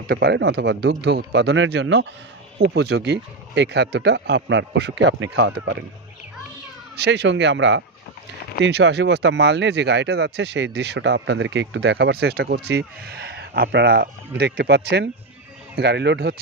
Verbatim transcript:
করতে পারেন অথবা দুগ্ধ উৎপাদনের জন্য উপযোগী এই খাদ্যটা আপনার পশুকে আপনি খাওয়াতে পারেন। সেই সঙ্গে আমরা তিনশো আশি বস্তা মাল নিয়ে যে গাড়িটা যাচ্ছে সেই দৃশ্যটা আপনাদেরকে একটু দেখাবার চেষ্টা করছি। আপনারা দেখতে পাচ্ছেন গাড়ি লোড হচ্ছে।